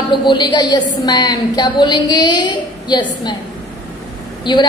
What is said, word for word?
आप लोग बोलिएगा यस मैम। क्या बोलेंगे? Yes ma'am.